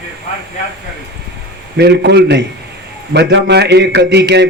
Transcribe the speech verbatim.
બિલકુલ નહીં. બધામાં એ કદી ક્યાંય